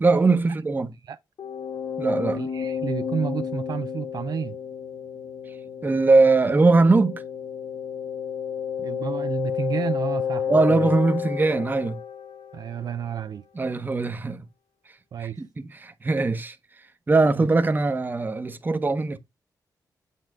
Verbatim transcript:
لا، قول الفلفل ده مصري. لا. لا لا. اللي اللي بيكون موجود في مطاعم الفول والطعمية. ال- البابا غنوج. يبقى هو البتنجان، اه صح. اه لا، بابا غنوج بتنجان، ايوه. ايوه، الله ينور عليك. ايوه هو ده. كويس. ماشي. لا خد بالك، انا السكور ضاع مني